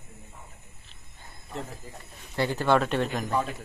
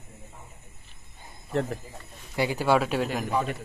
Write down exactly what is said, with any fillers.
क्या कहते powder table pen